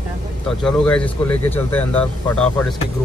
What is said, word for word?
तो चलो गाइस इसको लेके चलते हैं अंदर फटाफट। इसकी ग्रुप